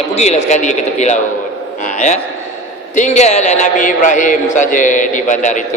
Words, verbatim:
Pergilah sekali ke tepi laut. Ha, ya. Tinggal Nabi Ibrahim saja di bandar itu.